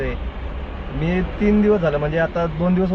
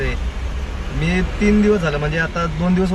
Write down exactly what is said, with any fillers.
मी तीन दिवस झालं म्हणजे आता दोन दिवस